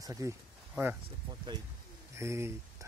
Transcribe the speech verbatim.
Isso aqui, olha. Essa ponta aí. Eita.